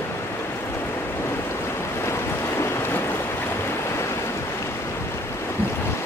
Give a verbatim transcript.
(no speech)